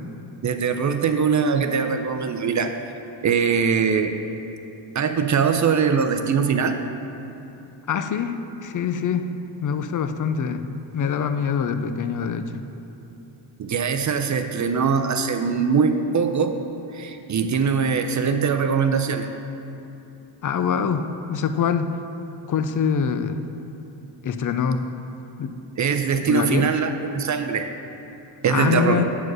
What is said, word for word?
De terror tengo una que te recomiendo. Mira, eh, ¿has escuchado sobre los Destino Final? Ah, sí, sí, sí, me gusta bastante. Me daba miedo de pequeño, de hecho. Ya esa se estrenó hace muy poco y tiene excelentes recomendaciones. Ah, wow. O sea, ¿cuál, cuál se estrenó Es Destino todavía? Final, la sangre. Es de Ah, no la, terror.